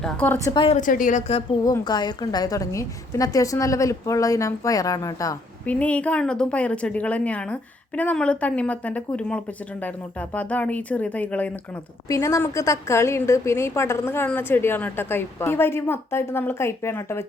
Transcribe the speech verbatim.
കേട്ടോ. കുറച്ച് പയർ ചെടിയിലൊക്കെ പൂവും കായൊക്കെ ഉണ്ടായി തുടങ്ങി. പിന്നെ അത്യാവശ്യം നല്ല വലിപ്പമുള്ള ഇനം പയറാണ് കേട്ടോ. പിന്നെ ഈ കാണുന്നതും പയർ ചെടികൾ തന്നെയാണ്. പിന്നെ നമ്മൾ തണ്ണിമത്തൻ്റെ കുരു മുളപ്പിച്ചിട്ടുണ്ടായിരുന്നു കേട്ടോ. അപ്പോൾ അതാണ് ഈ ചെറിയ തൈകളായി നിൽക്കുന്നത്. പിന്നെ നമുക്ക് തക്കാളി ഉണ്ട്. പിന്നെ ഈ പടർന്ന് കാണുന്ന ചെടിയാണ് കേട്ടോ കയ്പ. ഈ വരി മൊത്തമായിട്ട് നമ്മൾ കയ്പയാണ് കേട്ടോ വെച്ച്